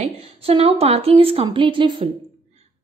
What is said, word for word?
right? So now parking is completely full.